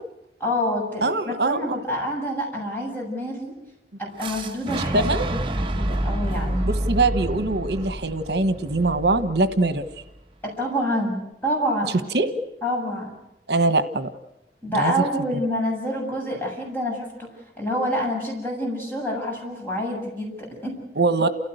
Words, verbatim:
اه ت- اه بس انا اه اه ببقى قاعده، لا انا عايزه دماغي ابقى مشدوده في حاجه اشتغل. كده اه يعني. بصي بقى بيقولوا ايه اللي حلو، تعالي نبتدي مع بعض بلاك ميرور. طبعا طبعا شفتي؟ طبعا. انا لا بقى، ده عايزه اول ابتدي. ما نزلوا الجزء الاخير ده انا شفته، اللي هو لا انا مشيت بدري من الشغل اروح اشوفه عادي جدا. والله